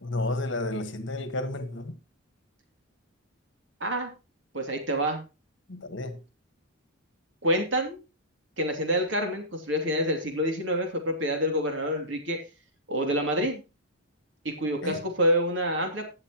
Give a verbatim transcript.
No, de la de la Hacienda del Carmen, ¿no? Ah, pues ahí te va. Dale. Cuentan que la Hacienda del Carmen, construida a finales del siglo diecinueve, fue propiedad del gobernador Enrique O de la Madrid, y cuyo casco fue una amplia